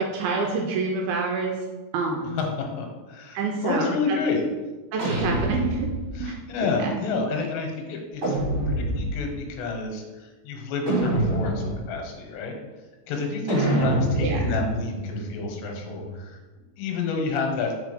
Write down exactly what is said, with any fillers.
a childhood dream of ours, um, and Well, that's so really that's great. that's what's happening. Yeah, Yeah. no, and I and I think it it's particularly good because you've lived with her before in some capacity, right? Because I do think sometimes taking Yeah. that leap can feel stressful, even though you have that